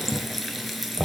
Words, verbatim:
(no speech)